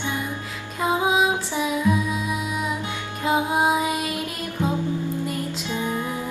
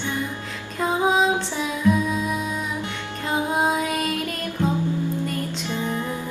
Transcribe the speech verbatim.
ของเธอคอยได้พบในเธอ